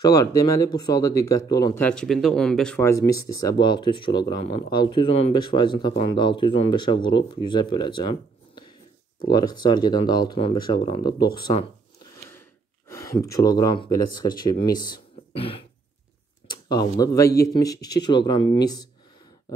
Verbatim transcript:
Uşaqlar, deməli, bu sualda diqqətli olun. Tərkibində on beş faiz mislisə, bu altı yüz kiloqramın. altı yüz on beş faizini tapanda altı yüz on beşə vurub yüzə böləcəm. Bunlar ixtisar gedəndə altı yüz on beşə vuranda doxsan kiloqram belə çıxır ki, mis alınıb və yetmiş iki kiloqram mis